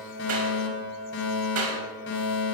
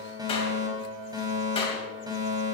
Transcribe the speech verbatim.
(no speech)